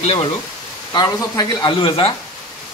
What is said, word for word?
বাৰু তাৰ পাছত থাকিল আলু ভাজা